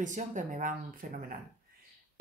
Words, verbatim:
visión que me van fenomenal.